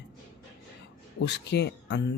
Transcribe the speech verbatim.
उसके अंदर